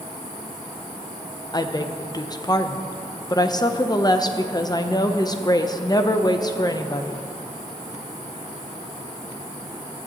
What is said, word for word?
I beg the Duke's pardon, but I suffer the less because I know his grace never waits for anybody.